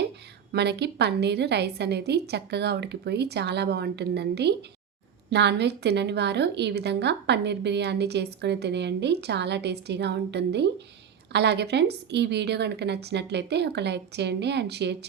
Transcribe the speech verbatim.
మనకి పన్నీర్ రైస్ అనేది చక్కగా ఉడికిపోయి చాలా బాగుంటుందండి. నాన్ వెజ్ తినని వారు ఈ విధంగా పన్నీర్ బిర్యానీ చేసుకుని తినేయండి, చాలా టేస్టీగా ఉంటుంది. అలాగే ఫ్రెండ్స్, ఈ వీడియో కనుక నచ్చినట్లయితే ఒక లైక్ చేయండి అండ్ షేర్ చేయండి.